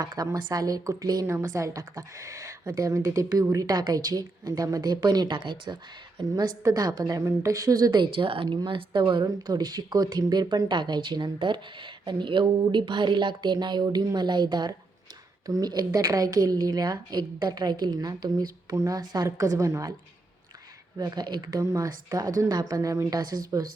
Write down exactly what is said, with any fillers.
टाकता, मसाले कुठलेही न मसाले टाकता त्यामध्ये ते प्युरी टाकायची आणि त्यामध्ये पनीर टाकायचं आणि मस्त दहा पंधरा मिनटं शिजू द्यायचं आणि मस्त वरून थोडीशी कोथिंबीर पण टाकायची नंतर. आणि एवढी भारी लागते ना, एवढी मलाईदार. तुम्ही एकदा ट्राय केलेल्या एकदा ट्राय केली ना तुम्ही पुन्हा सारखंच बनवाल. बघा एकदम मस्त. अजून दहा पंधरा मिनटं असंच